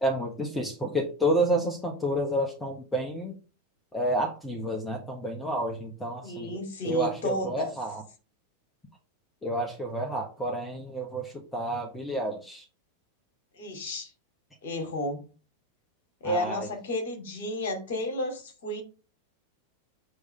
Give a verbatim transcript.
É muito difícil, porque todas essas cantoras elas estão bem é, ativas, né? Estão bem no auge. Então, Sim, assim, eu sim, acho que eu vou errar. todas. Eu acho que eu vou errar. Porém, eu vou chutar Billie Eilish. Ixi, errou. É a Ai, nossa queridinha Taylor Swift.